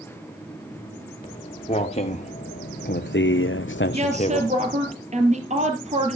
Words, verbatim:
walking with the uh, extension Yes, cable. said Robert, and the odd part